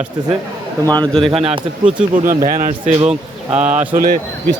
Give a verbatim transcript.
আসতেছে, তো মানুষজন এখানে আসছে, প্রচুর পরিমাণ ভ্যান আসছে এবং আসলে